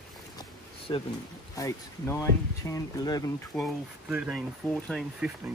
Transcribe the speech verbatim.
seven, eight, nine, ten, eleven, twelve, thirteen, fourteen, fifteen,